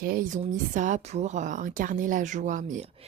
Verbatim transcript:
ils ont mis ça pour euh, incarner la joie, mais